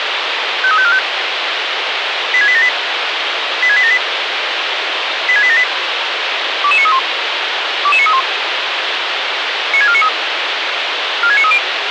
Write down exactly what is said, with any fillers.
(no speech)